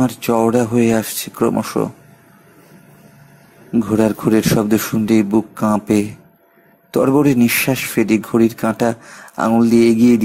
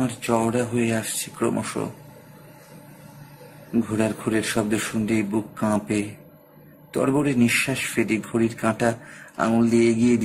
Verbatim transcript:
আর চওড়া হয়ে আসছে ক্রমশ। ঘোড়ার খুরের শব্দ শুনলেই বুক কাঁপে। তরবরে নিঃশ্বাস ফেলে ঘড়ির কাঁটা আঙুল দিয়ে এগিয়ে